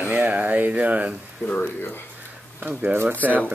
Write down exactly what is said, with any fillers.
Yeah, how you doing? Good, how are you? I'm good. What's so, happening?